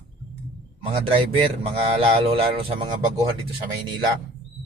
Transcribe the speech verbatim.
mga driver, mga lalo-lalo sa mga baguhan dito sa Maynila.